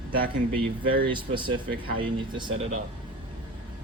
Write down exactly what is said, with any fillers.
that can be very specific how you need to set it up.